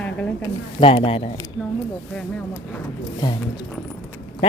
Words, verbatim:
กันแล้วกันได้ได้ได้น้องก็บอกแพงไม่เอามาใช่